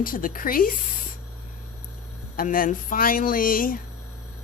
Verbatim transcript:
into the crease, and then finally